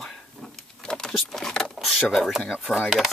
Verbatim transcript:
just shove everything up front, I guess.